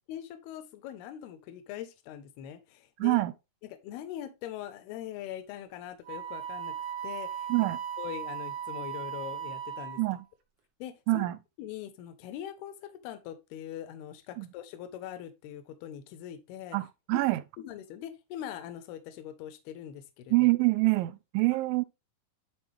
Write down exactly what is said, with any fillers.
転職をすごい何度も繰り返してきたんですね。で、はい。なんか何やっても何がやりたいのかなとかよくわかんなくて、なんかすはい。ごいあのいつもいろいろやってたんですけど、はで、い。そのは時にそのキャリアコンサルタントっていうあの資い。格と仕事があるっていうことに気づいて、あ、で、はい。そうなんですよ。で、今あのそういった仕事をしてるんですけれええ、ど、ええ、ええ。ええ